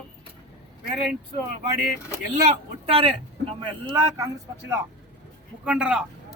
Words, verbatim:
parents ಮಾಡಿ ಎಲ್ಲ ಒಟ್ಟಾರೆ ನಮ್ಮ ಎಲ್ಲ ಕಾಂಗ್ರೆಸ್ ಪಕ್ಷದ ಮುಖಂಡರ